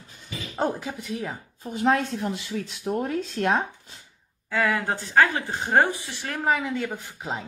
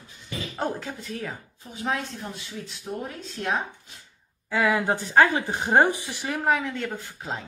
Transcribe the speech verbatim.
Oh, ik heb het hier. Volgens mij is die van de Sweet Stories, ja. En dat is eigenlijk de grootste slimline en die heb ik verkleind.